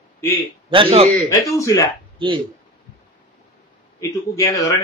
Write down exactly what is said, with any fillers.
এই দর্শক এই তো ছিল জি এইটুকু জ্ঞানে ধরেন